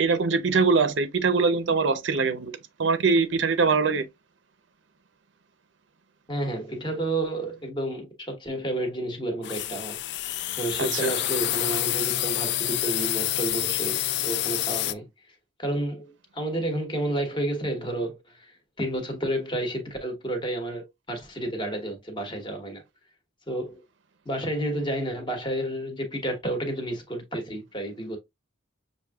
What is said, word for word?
এইরকম যে পিঠাগুলো আছে এই পিঠাগুলো কিন্তু আমার অস্থির লাগে বন্ধু। তোমার কি এই পিঠা টিঠা ভালো লাগে? হ্যাঁ হ্যাঁ, পিঠা তো একদম সবচেয়ে ফেভারিট জিনিসগুলোর মধ্যে একটা আমার। মানে আচ্ছা। শীতকাল আসলে এখানে আমাদের তো ভার্সিটিতে মেস টল বসে, তো ওখানে খাওয়া হয়। কারণ আমাদের এখন কেমন লাইফ হয়ে গেছে ধরো, তিন বছর ধরে প্রায় শীতকাল পুরোটাই আমার ভার্সিটিতে কাটাতে হচ্ছে, বাসায় যাওয়া হয় না। তো বাসায় যেহেতু যাই না, বাসায় যে পিঠাটা ওটা কিন্তু মিস করতেছি প্রায় দুই বছর